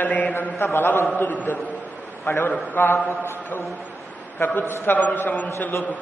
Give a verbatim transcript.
లేనంత బలవంతులిద్దరు. వాడెవరు? కాకుత్స్థవు. కకుత్స్థ వంశ వంశంలో